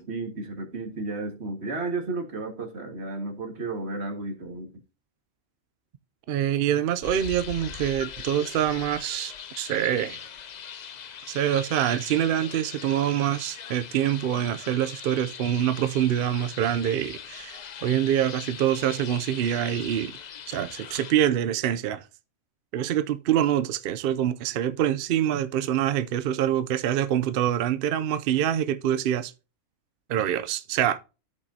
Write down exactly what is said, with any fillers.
repite y se repite y ya es como que ya, ya sé lo que va a pasar, ya mejor quiero ver algo diferente. Eh, y además hoy en día como que todo está más, no sé, no sé, o sea, el cine de antes se tomaba más eh, tiempo en hacer las historias con una profundidad más grande y hoy en día casi todo se hace con C G I y, o sea, se, se pierde la esencia. Yo sé que tú, tú lo notas, que eso es como que se ve por encima del personaje, que eso es algo que se hace a computadora. Antes era un maquillaje que tú decías, pero Dios, o sea,